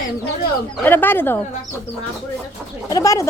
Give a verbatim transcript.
এটা বাইরে দাও, এটা বাইরে দাও।